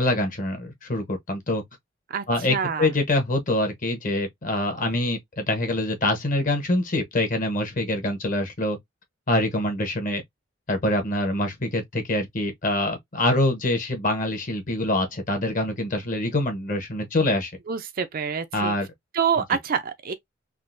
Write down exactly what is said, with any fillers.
বাংলা গান শোনা শুরু করতাম। তো আ আচ্ছা। এক্ষেত্রে যেটা হতো আরকি যে আ আমি দেখা গেল যে তাহসিনের গান শুনছি। তো এখানে মুশফিকের গান চলে আসলো আ রিকমেন্ডেশন এ। তারপরে আপনার মুশফিকের থেকে আরকি আ আরো যে সে বাঙালি শিল্পীগুলো আছে তাদের গানও কিন্তু আসলে রিকমেন্ডেশন এ চলে আসে। বুঝতে পেরেছি। আর তো জি। আচ্ছা এ